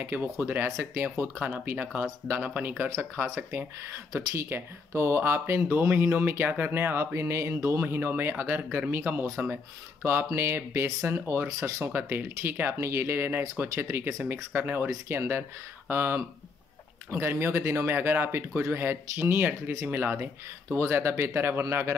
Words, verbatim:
कि वो खुद रह सकते हैं, खुद खाना पीना खा दाना पानी कर सक खा सकते हैं, तो ठीक है। तो आपने इन दो महीनों में क्या करना है, आप इन्हें इन दो महीनों में, अगर गर्मी का मौसम है तो आपने बेसन और सरसों का तेल, ठीक है, आपने ये ले लेना है, इसको अच्छे तरीके से मिक्स करना है और इसके अंदर आ, गर्मियों के दिनों में अगर आप इनको जो है चीनी हल्की सी मिला दें तो वो ज़्यादा बेहतर है, वरना अगर